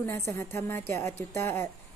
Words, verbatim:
นาสหัตถมาจาอจุตา